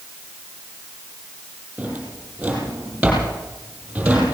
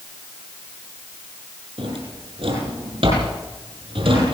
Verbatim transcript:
(no speech)